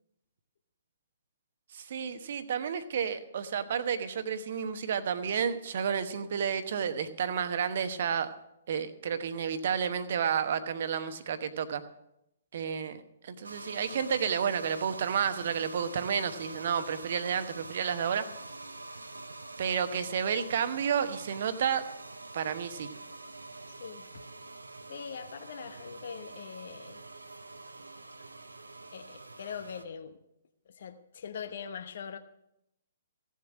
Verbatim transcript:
Sí, sí, también es que, o sea, aparte de que yo crecí mi música también, ya con el simple hecho de, de estar más grande, ya eh, creo que inevitablemente va, va a cambiar la música que toca. Eh, entonces sí, hay gente que le, bueno, que le puede gustar más, otra que le puede gustar menos, y dice, no, prefería las de antes, prefería las de ahora, pero que se ve el cambio y se nota, para mí sí. Sí, sí, aparte la gente, eh, eh, creo que le, o sea, siento que tiene mayor